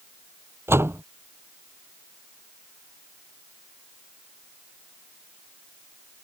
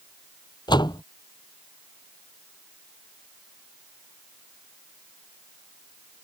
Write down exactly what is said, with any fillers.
(no speech)